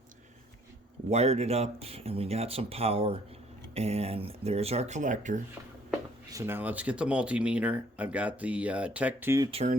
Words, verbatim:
wired it up, and we got some power, and there's our collector. So now let's get the multimeter. I've got the uh, Tech two turned